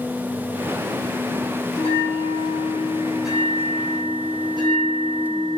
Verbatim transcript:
(no speech)